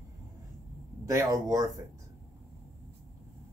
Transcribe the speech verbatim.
they are worth it.